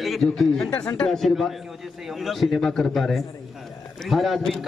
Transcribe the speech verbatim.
जो कि आशीर्वाद सिनेमा कर पा रहे हैं हर आदमी